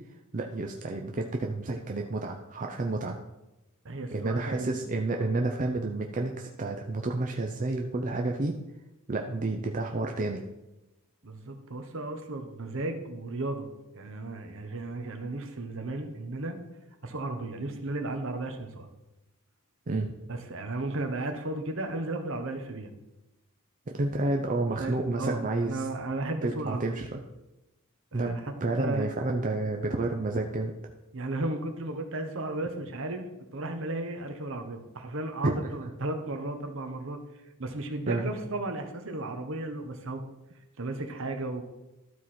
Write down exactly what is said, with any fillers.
لا يا اسطى بجد كان كانت متعه، حرفيا متعه. هي ان انا الصراحة يعني. حاسس ان ان انا فاهم الميكانيكس بتاعت الموتور ماشيه ازاي وكل حاجه فيه. لا دي دي ده حوار تاني. بالظبط، بص هو اصلا مزاج ورياضه يعني. انا يعني انا أنا نفسي من زمان ان انا اسوق عربيه، نفسي ان انا يبقى عندي عربيه عشان اسوقها. امم. بس يعني انا ممكن ابقى قاعد فاضي كده انزل اخد العربيه الف بيها. اللي انت قاعد او مخنوق فاهم، مثلا اه عايز انا انا بحب اسوق تطلع العربيه. تمشي شويه. لا آه، فعلا هي حتى فعلا ده بتغير المزاج جامد. يعني انا من كتر ما كنت عايز اسوق عربيه بس مش عارف، كنت بروح الملاهي اركب العربيه، كنت حرفيا اقعد اركب ثلاث مرات اربع مرات. بس مش مديك نفس امم. طبعا احساس العربيه اللي بس هو انت ماسك حاجه